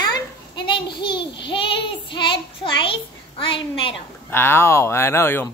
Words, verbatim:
down, and then he hit his head twice on metal. Ow, I know. You